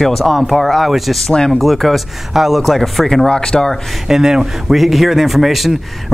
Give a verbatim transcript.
I was on par. I was just slamming glucose. I looked like a freaking rock star. And then we hear the information.